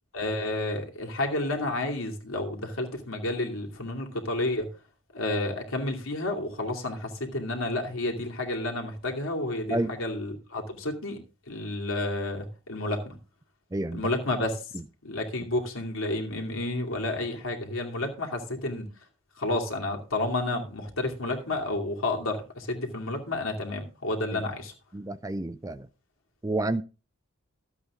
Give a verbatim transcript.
آه، الحاجة اللي أنا عايز لو دخلت في مجال الفنون القتالية آه، أكمل فيها وخلاص، أنا حسيت إن أنا لأ، هي دي الحاجة اللي أنا محتاجها وهي دي ايوه الحاجة اللي هتبسطني، ال- الملاكمة. ايوه انا فاهم. الملاكمة بس، لا كيك بوكسنج لا ام ام اي ولا أي حاجة، هي الملاكمة. حسيت إن خلاص أنا طالما أنا محترف ملاكمة أو هقدر أسد في الملاكمة، أنا تمام، هو ده اللي أنا ايوه عايزه. ده حقيقي فعلا. وعند